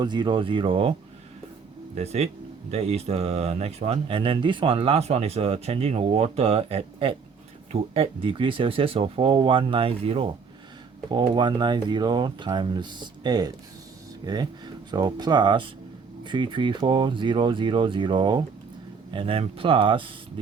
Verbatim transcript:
zero zero. That's it. That is the next one. And then this one, last one is uh, changing the water at eight to eight degrees Celsius. So four one nine zero. four one nine zero times eight. Okay. So plus three three four zero zero zero. And then plus